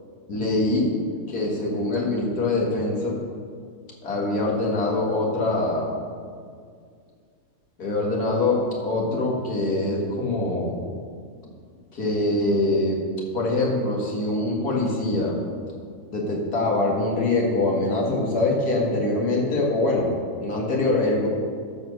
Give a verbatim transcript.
leí que según el ministro de Defensa había ordenado otra, había ordenado otro que es como que, por ejemplo, si un policía detectaba algún riesgo o amenaza, tú sabes que anteriormente, o bueno, no anterior,